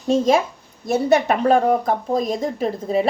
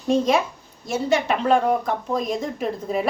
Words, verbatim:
நீங்கள் எந்த டம்ளரோ கப்போ எது இட்டு எடுத்துக்கிறீங்களோ